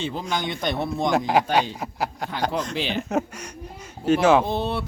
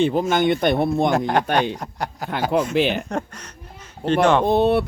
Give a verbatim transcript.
ผมนั่งอยู่ใต้ห่มม่วงอยู่ใต้ข้างคอกเบ้พี่น้องโอ้